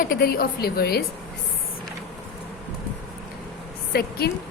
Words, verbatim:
category of liver is second